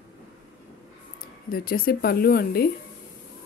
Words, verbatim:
ఇది వచ్చేసి పళ్ళు అండి.